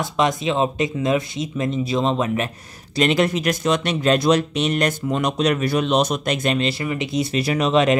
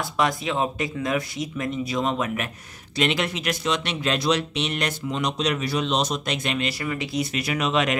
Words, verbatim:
आसपास ये optic nerve sheath meningioma बन रहा है। क्लिनिकल फीचर्स क्या होते हैं? Gradual painless monocular visual loss होता है, एग्जामिनेशन में डिक्रीज विजन होगा,